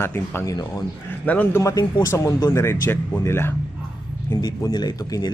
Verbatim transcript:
ating Panginoon na nung dumating po sa mundo, ni-reject po nila. Hindi po nila ito kinilig.